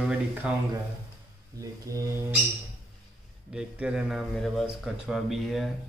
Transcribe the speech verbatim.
मैं दिखाऊंगा, लेकिन देखते रहना। मेरे पास कछुआ भी है